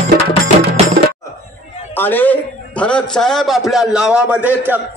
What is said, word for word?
आणि भरत साहेब आपल्या लावामध्ये त्या